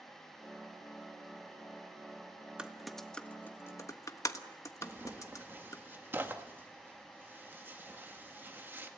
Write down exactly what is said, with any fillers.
(no speech)